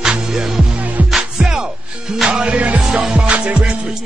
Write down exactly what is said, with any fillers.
Yeah. So, all the disco party with me.